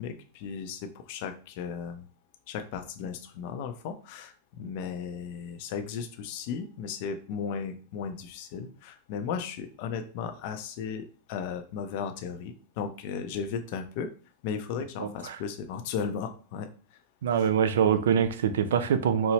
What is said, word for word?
Puis c'est pour chaque, euh, chaque partie de l'instrument, dans le fond. Mais ça existe aussi, mais c'est moins, moins difficile. Mais moi, je suis honnêtement assez euh, mauvais en théorie. Donc, euh, j'évite un peu. Mais il faudrait que j'en fasse plus éventuellement. Ouais. Non, mais moi je reconnais que c'était pas fait pour moi.